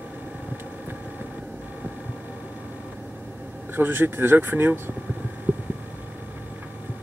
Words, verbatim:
Zoals u ziet, dit is ook vernieuwd.